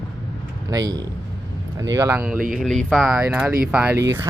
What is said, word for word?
นี่อันนี้กำลังรีรีไฟล์นะรีไฟล์รีค่า